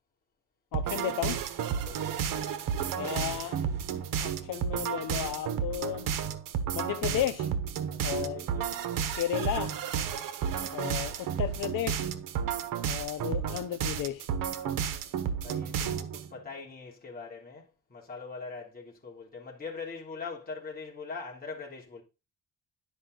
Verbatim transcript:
Option देता हूँ। Option में ले लो आप मध्य प्रदेश, केरला, उत्तर प्रदेश और आंध्र प्रदेश। पता ही नहीं है इसके बारे में, मसालों वाला राज्य किसको बोलते हैं। मध्य प्रदेश बोला, उत्तर प्रदेश बोला, आंध्र प्रदेश बोला।